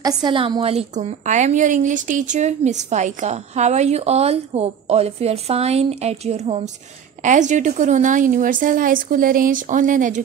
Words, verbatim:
Assalamualaikum. I am your English teacher, Miss Faika. How are you all? Hope all of you are fine at your homes. As due to Corona, Universal High School arranged online education